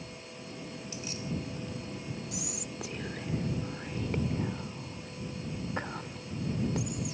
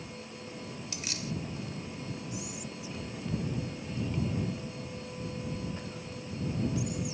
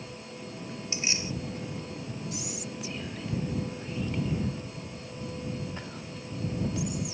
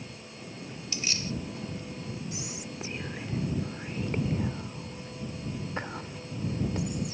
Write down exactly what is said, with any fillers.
Student Radio comes